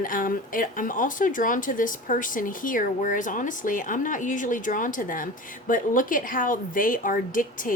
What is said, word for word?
Um, it, I'm also drawn to this person here, whereas honestly, I'm not usually drawn to them. But look at how they are dictating